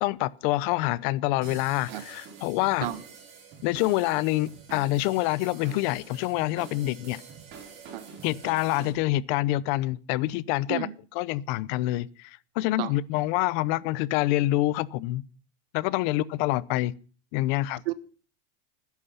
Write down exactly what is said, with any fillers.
ต้องปรับตัวเข้าหากันตลอดเวลา ครับ เพราะวถู่ากต้อง ในช่วงเวลาหนึ่ง อ่า ในช่วงเวลาที่เราเป็นผู้ใหญ่กับช่วงเวลาที่เราเป็นเด็กเนี่ย ครับ เหตุการณ์เราอาจจะเจอเหตุการณ์เดียวกัน แต่วิธีการแอก้ปัญหา ืม ก็ยังต่างกันเลย เพราะฉะนัถูก้นต้อง ผมเลยมองว่า ความรักมันคือการเรียนรู้ครับผม แล้วก็ต้องเรียนรู้กันตลอดไป อย่างเงี้ยครับ ซึ่ง